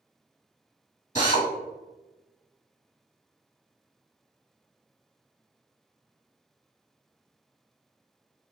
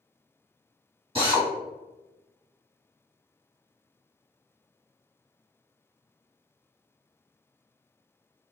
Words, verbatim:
(no speech)